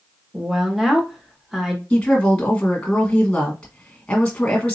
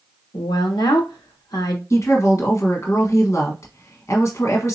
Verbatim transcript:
Well, now, I He dribbled over a girl he loved, and was forever